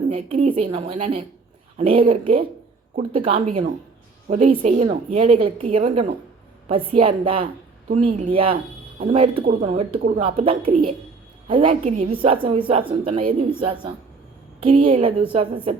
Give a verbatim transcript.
கிரியை செய்யணும். என்னென்னு அநேகருக்கு கொடுத்து காமிக்கணும், உதவி செய்யணும், ஏழைகளுக்கு இறங்கணும். பசியாக இருந்தால் துணி இல்லையா அந்த மாதிரி எடுத்து கொடுக்கணும் எடுத்து கொடுக்கணும் அப்போ தான் கிரியை. அதுதான் கிரியை. விசுவாசம் விசுவாசம் சொன்னால் எது விசுவாசம்? கிரியை இல்லாத விசுவாசம் செத்து